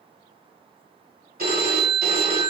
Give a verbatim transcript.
(no speech)